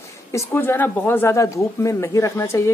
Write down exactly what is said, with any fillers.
इसको जो है ना बहुत ज्यादा धूप में नहीं रखना चाहिए,